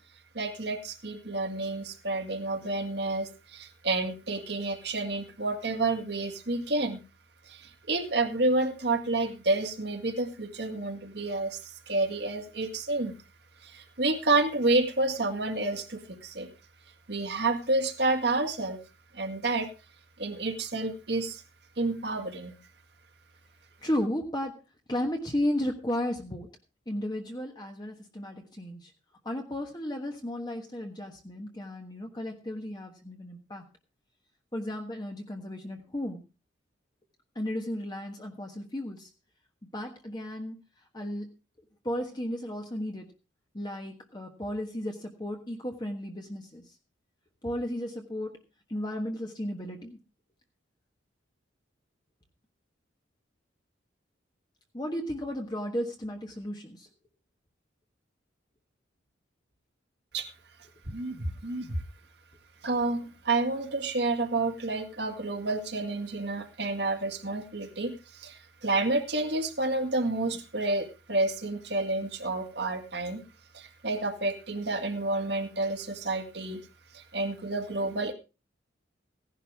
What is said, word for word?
Like, let's keep learning, spreading awareness, and taking action in whatever ways we can. If everyone thought like this, maybe the future won't be as scary as it seems. We can't wait for someone else to fix it. We have to start ourselves, and that in itself is empowering. True, but climate change requires both individual as well as systematic change. On a personal level, small lifestyle adjustment can, you know, collectively have significant impact. For example, energy conservation at home and reducing reliance on fossil fuels. But again, uh, policy changes are also needed, like uh, policies that support eco-friendly businesses, policies that support environmental sustainability. What do you think about the broader systematic solutions? Uh, I want to share about like a global challenge in a, and our responsibility. Climate change is one of the most pre- pressing challenge of our time, like affecting the environmental society and the global